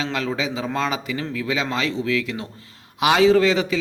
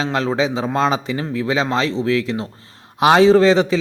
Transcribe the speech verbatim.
ങ്ങളുടെ നിർമ്മാണത്തിനും വിപുലമായി ഉപയോഗിക്കുന്നു. ആയുർവേദത്തിൽ